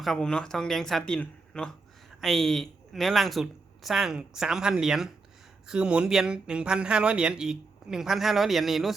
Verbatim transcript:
ครับผมเนาะทองแดงซาตินเนาะไอเนื้อล่างสุดสร้าง สามพัน เหรียญคือหมุนเวียน หนึ่งพันห้าร้อย เหรียญอีก หนึ่งพันห้าร้อย เหรียญนี่รู้